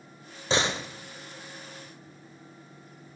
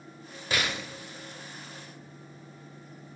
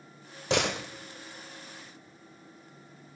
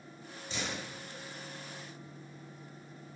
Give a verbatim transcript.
(no speech)